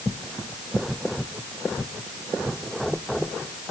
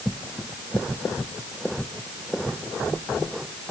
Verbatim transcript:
(no speech)